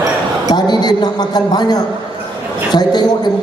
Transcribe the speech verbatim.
Tadi dia nak makan banyak. Saya tengok dia